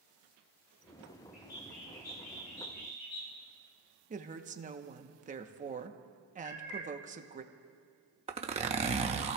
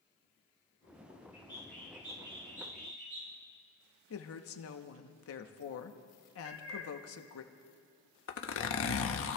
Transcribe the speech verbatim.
It hurts no one, therefore, and provokes a great...